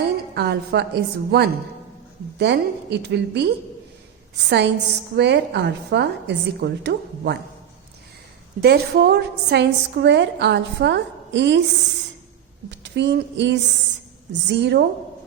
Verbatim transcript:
Sin alpha is one. Then it will be sin square alpha is equal to one. Therefore, sin square alpha is between is zero